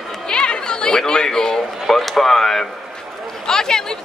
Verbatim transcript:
Yeah, I'm gonna leave. Win legal, plus five. Oh, I can't leave.